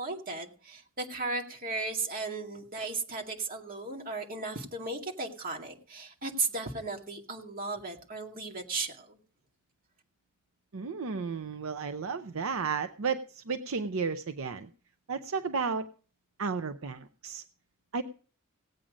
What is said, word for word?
Pointed, the characters and the aesthetics alone are enough to make it iconic. It's definitely a love it or leave it show. Mm, well, I love that. But switching gears again, let's talk about Outer Banks. I